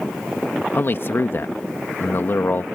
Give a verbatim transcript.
only through them, in the literal